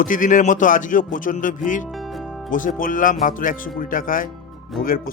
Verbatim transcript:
প্রতিদিনের মতো আজকেও প্রচণ্ড ভিড়, বসে পড়লাম মাত্র একশো কুড়ি টাকায় ভোগের